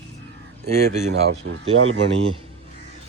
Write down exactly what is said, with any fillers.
ਇਹ ਤੇ ਜਨਾਬ ਸੂਰਤ ਹਾਲ ਬਣੀ ਹੈ।